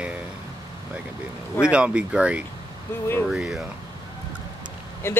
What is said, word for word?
Yeah, making business. Right. We gonna be great. We will. For real.